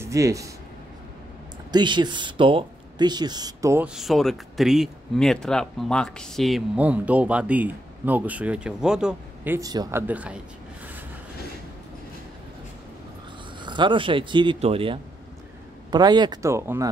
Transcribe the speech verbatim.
здесь тысяча сто, тысяча сто сорок три метра максимум до воды. Ногу суете в воду и все, отдыхаете. Хорошая территория. Проект у нас